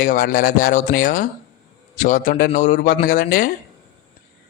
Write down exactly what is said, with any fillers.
వాటిలో ఎలా తయారవుతున్నాయో చూస్తుంటే నోరు ఊరిపోతుంది కదండి.